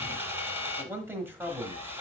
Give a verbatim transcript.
But one thing troubled me.